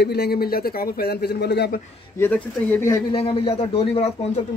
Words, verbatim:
भी लहंगे मिल जाते हैं काबा फैशन फैशन वालों के यहाँ पर। ये देख सकते हैं ये भी हैवी लहंगा मिल जाता है, डोली बारात कॉन्सेप्ट